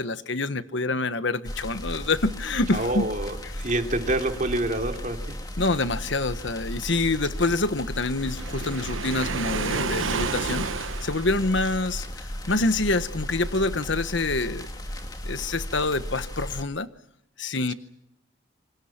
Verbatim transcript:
de las que ellos me pudieran haber dicho, ¿no? Oh, ¿y entenderlo fue liberador para ti? No, demasiado, o sea, y sí, después de eso como que también mis, justo mis rutinas como de, de meditación se volvieron más, más sencillas, como que ya puedo alcanzar ese, ese estado de paz profunda sin